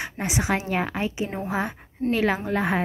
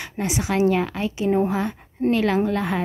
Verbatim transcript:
na sa kanya ay kinuha nilang lahat.